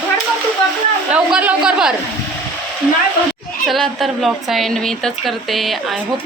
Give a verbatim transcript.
लवकर लवकर भर. चला तर ब्लॉगचा एंड मी इथंच करते. I hope